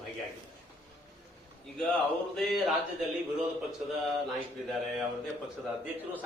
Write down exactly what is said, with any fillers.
ಈಗ ಅವ್ರದೇ ರಾಜ್ಯದಲ್ಲಿ ವಿರೋಧ ಪಕ್ಷದ ನಾಯಕರಿದ್ದಾರೆ, ಅವರದೇ ಪಕ್ಷದ ಅಧ್ಯಕ್ಷರು